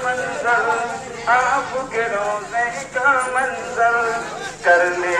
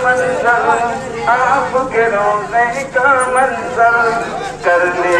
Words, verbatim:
मंजर आपके रोज़े का मंजर कर ले।